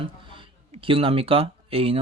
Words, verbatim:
기억납니까? A는